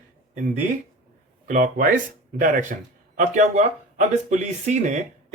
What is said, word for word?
इन दी clockwise direction. अब क्या हुआ, अब इस पुलिस सी ने